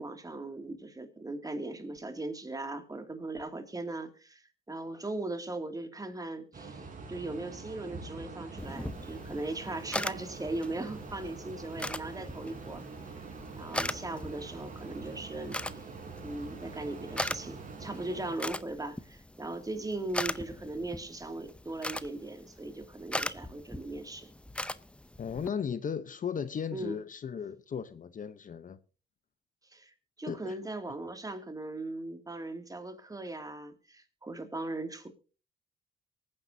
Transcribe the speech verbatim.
网上就是可能干点什么小兼职啊，或者跟朋友聊会儿天呢、啊。然后中午的时候我就看看，就有没有新一轮的职位放出来，就是可能 H R 吃饭之前有没有放点新职位，然后再投一波。然后下午的时候可能就是嗯再干点别的事情，差不多就这样轮回吧。然后最近就是可能面试稍微多了一点点，所以就可能也在会准备面试。哦，那你的说的兼职是做什么兼职呢？嗯、就可能在网络上可能帮人教个课呀，或者帮人出